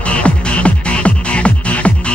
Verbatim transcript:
(no speech)